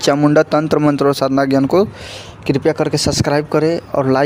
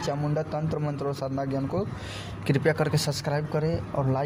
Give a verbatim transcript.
चामुंडा तंत्र मंत्र और साधना ज्ञान को कृपया करके सब्सक्राइब करें और लाइक